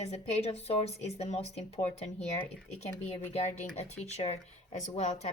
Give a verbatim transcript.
As the Page of Swords is the most important here. It, it can be regarding a teacher as well, type